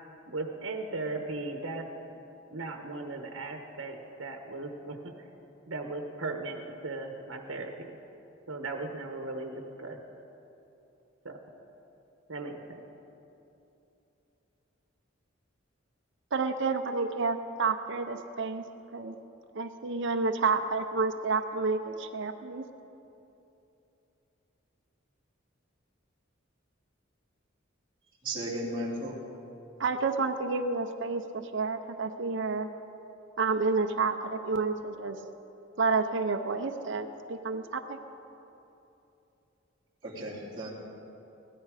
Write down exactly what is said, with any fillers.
Within therapy, that's not one of the aspects that was that was pertinent to my therapy. So that was never really discussed. So that makes sense. But I did want to give Doctor the space because I see you in the chat, but if you want to get off the mic and share, please. Say again, Michael. I just wanted to give you the space to share because I see you're um, in the chat, but if you want to just let us hear your voice to speak on the topic. Okay, done.